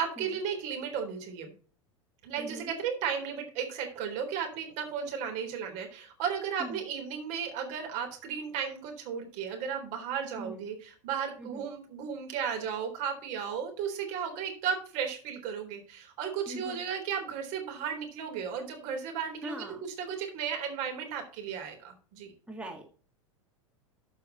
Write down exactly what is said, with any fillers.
आपके लिए ना एक लिमिट होनी चाहिए। लाइक जैसे कहते हैं टाइम लिमिट एक सेट कर लो कि आपने इतना फ़ोन चलाना ही चलाना है। और अगर आपने इवनिंग में अगर आप स्क्रीन टाइम को छोड़ के अगर आप बाहर जाओगे, बाहर घूम घूम के आ जाओ, खा पी आओ, तो उससे क्या होगा, एक तो आप फ्रेश फ़ील करोगे और कुछ ये हो जाएगा कि आप घर से बाहर निकलोगे और जब घर से बाहर निकलोगे तो हाँ, कुछ ना कुछ एक नया एनवायरनमेंट आपके लिए आएगा। जी। राइट।